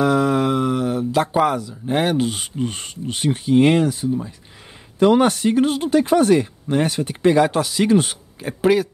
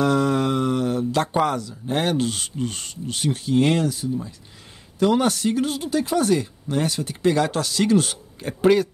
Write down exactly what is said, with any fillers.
uh, da Quasar, né? Dos, dos, dos cinco mil e quinhentos e tudo mais. Então, nas Cygnus não tem o que fazer, né? Você vai ter que pegar a tua Cygnus, é preta,